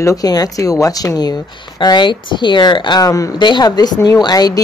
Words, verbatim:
looking at you, watching you. All right, here um they have this new I D.